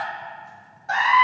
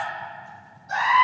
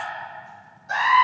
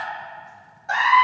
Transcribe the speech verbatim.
(no speech)